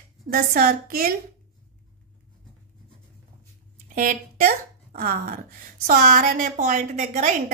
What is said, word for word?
the circle at R. So R అనే point దగ్గర